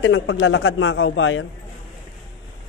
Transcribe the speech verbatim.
ng paglalakad mga kaubayan.